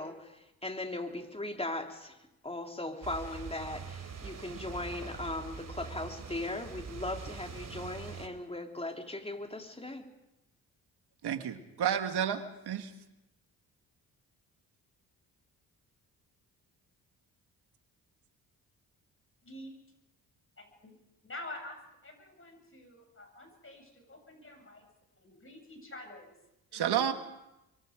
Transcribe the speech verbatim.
and then there will be three dots also following that. You can join um, the Clubhouse there. We'd love to have you join, and we're glad that you're here with us today. Thank you. Go ahead, Rosella. Finish. And now I ask everyone to uh, on stage to open their mics and greet each other. Shalom.